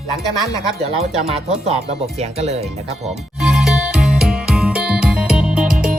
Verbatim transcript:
หลังจากนั้นนะครับเดี๋ยวเราจะมาทดสอบระบบเสียงกันเลยนะครับผม